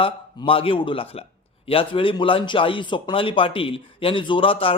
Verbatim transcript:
मागे उडू लागला। याच वेळी मुलांची आई स्वप्नाली पाटील यांनी जोरात